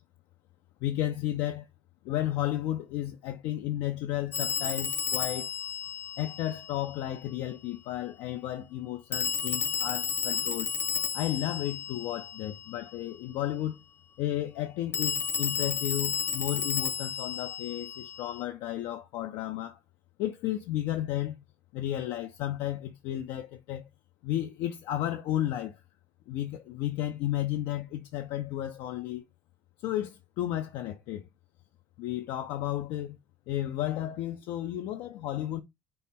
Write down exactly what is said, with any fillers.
We can see that when Hollywood is acting in natural, subtle, quiet, actors talk like real people, even emotions things are controlled. I love it to watch that. But uh, in Bollywood, uh, acting is impressive, more emotions on the face, stronger dialogue for drama. It feels bigger than real life. Sometimes it feels that it, uh, we it's our own life. We ca- we can imagine that it's happened to us only, so it's too much connected. We talk about uh, a world appeal, so you know that Hollywood